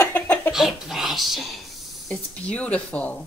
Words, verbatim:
My precious. It's beautiful.